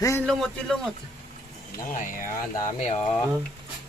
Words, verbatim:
Eh, lumot yung lumot. Yan nga, yan. Dami, oh. Uh.